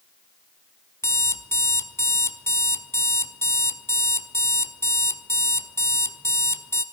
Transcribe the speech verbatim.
(no speech)